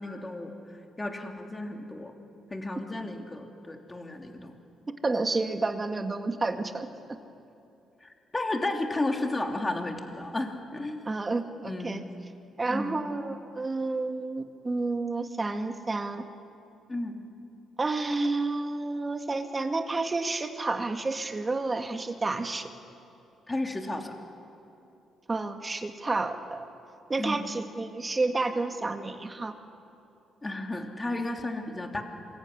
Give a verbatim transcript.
那个动物要常见很多，很常见的一个对动物园的一个动物。可能是因为刚刚那个动物太不常见。但是但是看过《狮子王》的话都会知道。啊 ，OK， 然后嗯嗯，我想一想，嗯啊，我想一想，那它是食草还是食肉类还是杂食？它是食草的。哦，食草的。那它体型是大中小哪一号？它应该算是比较大。